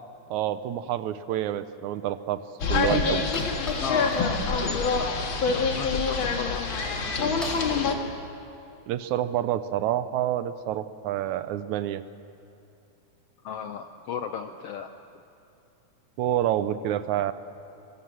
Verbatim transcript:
اه بتبقى حر شويه بس لو انت رحتها في الصيف اللي هو الجو. نفسي اروح بره بصراحه، نفسي اروح آه، اسبانيا. اه كورة بقى وبتاع. كوره وغير كده ف